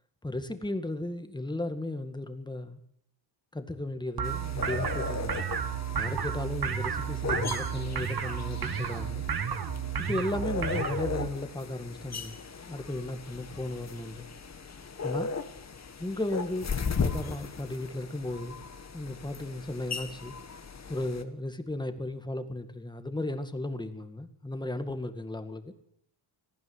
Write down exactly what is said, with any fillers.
இப்போ ரெசிபின்றது எல்லாருமே வந்து ரொம்ப கற்றுக்க வேண்டியது அப்படின்னு கேட்டாங்க. யாரை கேட்டாலும் இந்த ரெசிபி செய்ய அதை பண்ணுங்க இதை பண்ணுங்க அப்படின்னு சொல்கிறாங்க. இப்போ எல்லாமே வந்து வலைதளங்களில் பார்க்க ஆரம்பிச்சிட்டாங்க. அடுத்து என்ன பண்ணணும் ஃபோன் வரணுன்ட்டு. ஆனால் இங்கே வந்து தாத்தா பாட்டி வீட்டில் இருக்கும்போது அந்த பாட்டிங்க சொன்ன ஏதாச்சும் ஒரு ரெசிபியை நான் இப்போ வரைக்கும் ஃபாலோ பண்ணிகிட்ருக்கேன், அது மாதிரி ஏன்னா சொல்ல முடியுங்களாங்க? அந்த மாதிரி அனுபவம் இருக்குங்களா உங்களுக்கு?